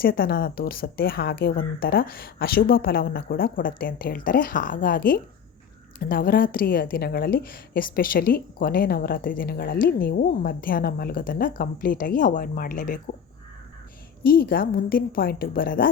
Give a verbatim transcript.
ತನ ತೋರಿಸುತ್ತೆ, ಹಾಗೆ ಒಂಥರ ಅಶುಭ ಫಲವನ್ನು ಕೂಡ ಕೊಡುತ್ತೆ ಅಂತ ಹೇಳ್ತಾರೆ. ಹಾಗಾಗಿ ನವರಾತ್ರಿಯ ದಿನಗಳಲ್ಲಿ ಎಸ್ಪೆಷಲಿ ಕೊನೆ ನವರಾತ್ರಿ ದಿನಗಳಲ್ಲಿ ನೀವು ಮಧ್ಯಾಹ್ನ ಮಲಗೋದನ್ನು ಕಂಪ್ಲೀಟಾಗಿ ಅವಾಯ್ಡ್ ಮಾಡಲೇಬೇಕು. ಈಗ ಮುಂದಿನ ಪಾಯಿಂಟಿಗೆ ಬರೋದ